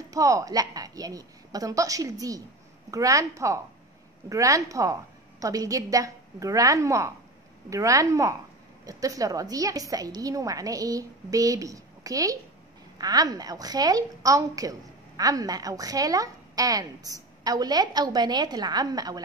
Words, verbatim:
با لا يعني ما تنطقش الدي. grandpa grandpa. طب الجدة grandma grandma. الطفل الرضيع لسه قايلينه معناه ايه؟ baby. اوكي. عم او خال uncle. عمة او خالة aunt. اولاد او بنات العم او